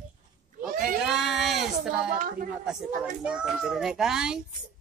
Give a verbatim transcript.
Okay guys, terima kasih telah menonton videonya guys.